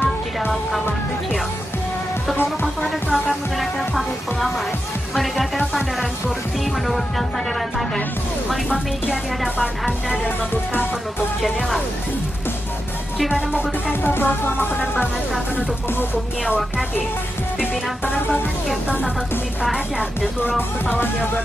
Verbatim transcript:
di dalam kamar kecil. Sebelum lepas landas silakan menggunakan sabuk pengaman, menegakkan sandaran kursi, menurunkan sandaran tangan, melipat meja di hadapan Anda dan membuka penutup jendela. Jika Anda membutuhkan bantuan selama penerbangan, silakan untuk menghubungi awak kabin. Pimpinan penerbangan Captain atas permintaan dan surau pesawat yang ber